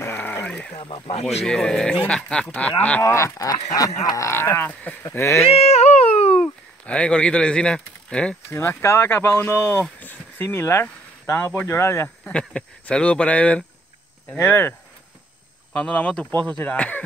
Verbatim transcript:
Ay, muy bien. ¡Recuperamos! ¿Eh? A ver, Jorgito la encina. ¿Eh? Si no acaba capaz uno similar, estamos por llorar ya. Saludos para Ever. Ever, ¿cuándo damos tu pozo, chira?